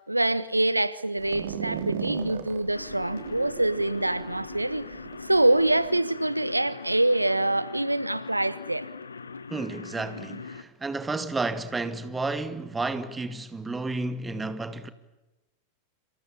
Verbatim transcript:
when air accelerates rapidly into the strong forces in the atmosphere. So, F is equal to ma uh, even applies there. Hmm, exactly. And the first law explains why wind keeps blowing in a particular